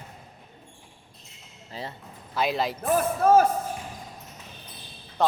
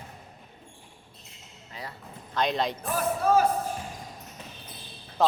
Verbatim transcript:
Ayan, highlights. Dos, dos!